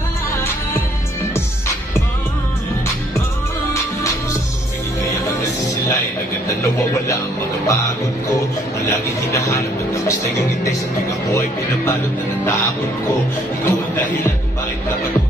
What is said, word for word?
Ay, agad na nawawala ang mga pagod ko. Palaging hinahanap at tapos na yung ngiti sa tuwing ako'y pinapalot na natakot ko. Ikaw ang dahilan kung bakit kapag